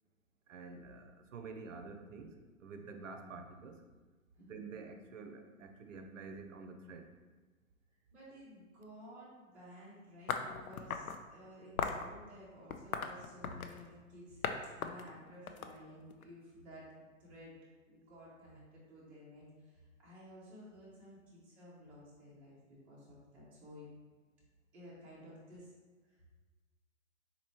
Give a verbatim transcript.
and uh, so many other things with the glass particles. Then they actual actually applies it on the thread. But it got banned, right? Because uh, in South I've observed so many of kids even after falling, if that thread got connected to their neck. I also heard some kids have lost their life because of that. So it uh, kind of this